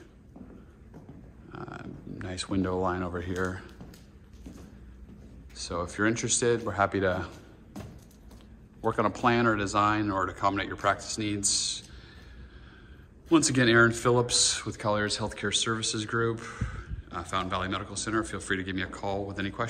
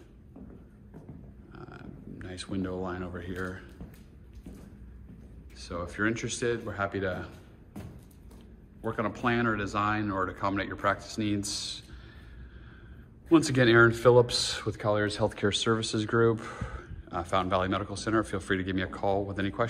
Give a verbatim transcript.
Uh, nice window line over here. So if you're interested, we're happy to work on a plan or design or to accommodate your practice needs. Once again, Aaron Phillips with Colliers Healthcare Services Group, uh, Fountain Valley Medical Center. Feel free to give me a call with any questions.